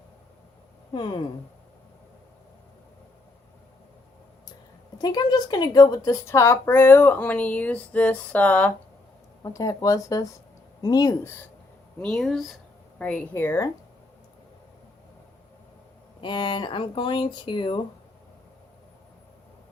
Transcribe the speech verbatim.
Hmm. I think I'm just going to go with this top row. I'm going to use this, uh, what the heck was this? Muse. Muse right here. And I'm going to